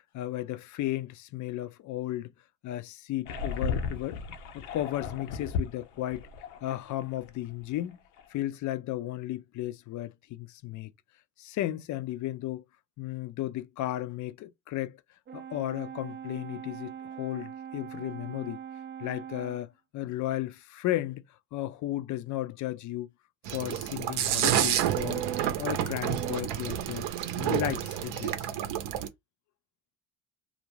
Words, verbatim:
uh, where the faint smell of old uh, seat over, over covers mixes with the quiet uh, hum of the engine feels like the only place where things make sense. And even though mm, though the car make crack uh, or uh, complain, it is it hold every memory like a, a loyal friend uh, who does not judge you for singing happily or, or crying when there's uh, lights reduce.